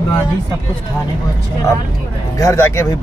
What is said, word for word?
सब कुछ खाने को अच्छा है। घर जाके भी